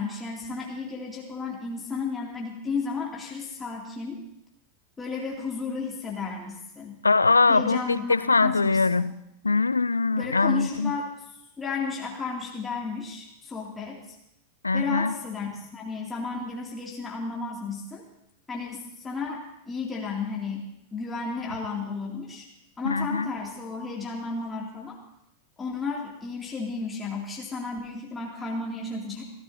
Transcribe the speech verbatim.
Yani sana iyi gelecek olan insanın yanına gittiğin zaman aşırı sakin, böyle ve huzurlu hisseder misin? Aa, bunu ilk defa duyuyorum. Hmm, böyle evet. Konuşma sürermiş, akarmış, gidermiş sohbet. Hı-hı. Ve rahat hisseder misin? Hani zaman nasıl geçtiğini anlamaz mısın? Hani sana iyi gelen, hani güvenli alan olurmuş. Ama Hı-hı. tam tersi o heyecanlanmalar falan, onlar iyi bir şey değilmiş yani. O kişi sana büyük ihtimal karmanı yaşatacak.